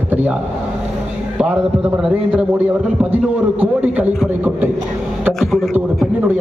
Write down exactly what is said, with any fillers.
பெரியார். பாரத பிரதமர் நரேந்திர மோடி அவர்கள் பதினோரு கோடி கழிப்பறை கொட்டை கட்டிக் கொடுத்து ஒரு பெண்ணினுடைய